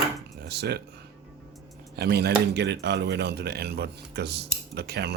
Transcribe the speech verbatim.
That's it. I mean, I didn't get it all the way down to the end, but because the camera